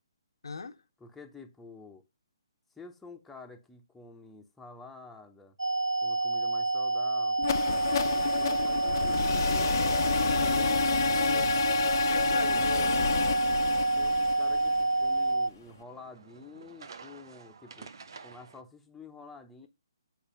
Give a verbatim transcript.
Hã? Porque, tipo, se eu sou um cara que come salada, come comida mais saudável, eu vou fazer o quê? É claro que tem outros caras que, tipo, comem enroladinho com, tipo, come a salsicha do enroladinho